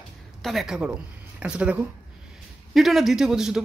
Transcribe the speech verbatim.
তা ব্যাখ্যা করো। অ্যান্সারটা দেখো, নিউটনের দ্বিতীয় গতিসূত্র